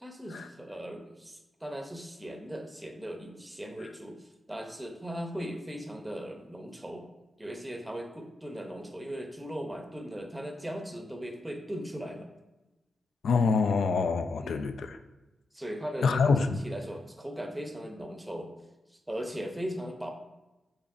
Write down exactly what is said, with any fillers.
它是呃，当然是咸的，咸的以咸为主，但是它会非常的浓稠，有一些它会炖炖的浓稠，因为猪肉嘛，炖的它的胶质都被被炖出来了，哦哦哦哦，对对对。所以它的那个那还有什么？整体来说口感非常的浓稠，而且非常的饱。